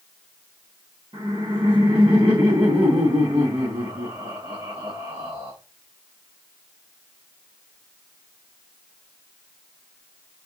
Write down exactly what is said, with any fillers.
(no speech)